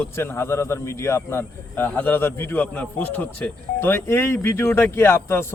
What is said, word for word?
হচ্ছেন, হাজার হাজার মিডিয়া আপনার হাজার হাজার ভিডিও আপনার পোস্ট হচ্ছে, তো এই ভিডিওটা কি আপনার